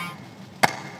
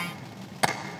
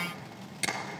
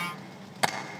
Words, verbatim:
(no speech)